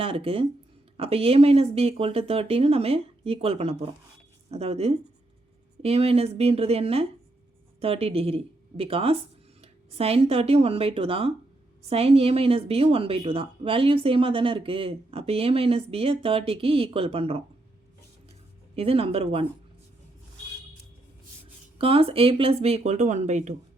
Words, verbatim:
தான் இருக்குது. அப்போ ஏ மைனஸ் பி ஈக்குவல் டு தேர்ட்டின்னு நம்ம ஈக்குவல் பண்ண போகிறோம். அதாவது ஏ மைனஸ் பின்றது என்ன, thirty degree. Because sign தேர்ட்டியும் one by two தான், சைன் ஏ மைனஸ் பியும் ஒன் பை டூ தான், வேல்யூ சேமாக தானே இருக்குது. அப்போ ஏ மைனஸ் பியை தேர்ட்டிக்கு ஈக்குவல் பண்ணுறோம். இது number one. Cos A plus B equal to one by two.